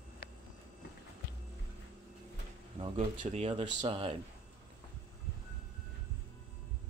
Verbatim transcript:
And I'll go to the other side.